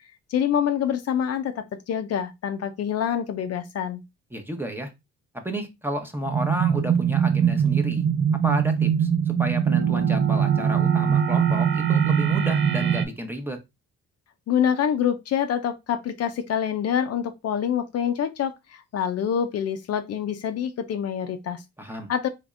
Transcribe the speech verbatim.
Jadi momen kebersamaan tetap terjaga tanpa kehilangan kebebasan. Iya juga ya. Tapi nih, kalau semua orang udah punya agenda sendiri, apa ada tips supaya penentuan jadwal acara utama kelompok itu lebih mudah dan gak bikin ribet? Gunakan grup chat atau aplikasi kalender untuk polling waktu yang cocok. Lalu pilih slot yang bisa diikuti mayoritas. Paham? Atur